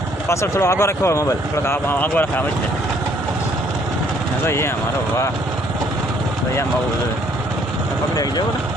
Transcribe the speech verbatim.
પાછળ થોડો આગળ રાખ્યો મોબાઈલ, થોડોક આગળ રાખે આવે છે એમ. મારો વાહ ભાઈ આમ આવું પકડી આવી જાવ ને.